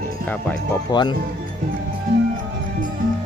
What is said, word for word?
นี่กราบไหว้ขอพร